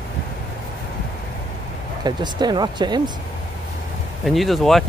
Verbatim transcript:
Okay, just stand right, James. And you just wipe